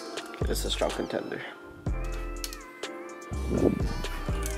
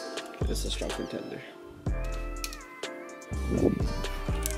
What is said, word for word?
It's a strong contender.